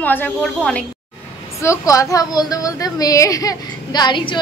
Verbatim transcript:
মজা করবো অনেক। সো কথা বলতে বলতে মেয়ের গাড়ি চলে